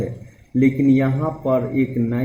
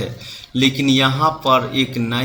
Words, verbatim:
लेकिन यहाँ पर एक नई